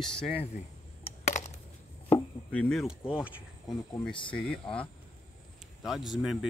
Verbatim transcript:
Observe o primeiro corte quando eu comecei a tá, desmembrar